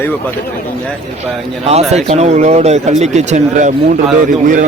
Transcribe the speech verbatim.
பார்த்துட்டு இருக்கீங்க. இப்போ இங்கே ஆசை கனவுகளோடு கள்ளிக்கு சென்ற மூன்று பேர் வீர